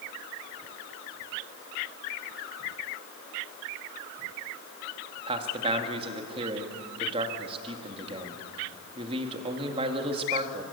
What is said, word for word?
Past the boundaries of the clearing, the darkness deepened again, relieved only by little sparkle